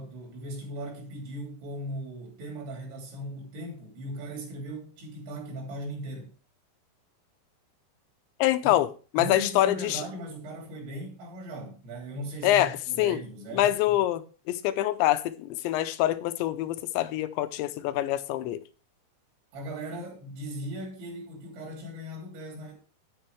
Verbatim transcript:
do, do vestibular que pediu como tema da redação o tempo e o cara escreveu tic-tac na página inteira. É, então, Eu mas a não sei se é história diz. verdade, mas o cara foi bem arrojado, né? Eu não sei se É, é o sim, dez ou zero. mas o... isso que eu ia perguntar, se, se na história que você ouviu você sabia qual tinha sido a avaliação dele. A galera dizia que, ele, que o cara tinha ganhado dez na